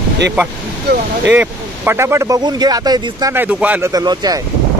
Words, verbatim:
ए पटापट बघून घे, आता हे दिसणार नाही धुकं आलं तर लोचा आहे.